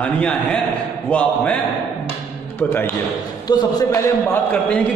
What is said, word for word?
कहानियां हैं वो आप में बताइए। तो सबसे पहले हम बात करते हैं कि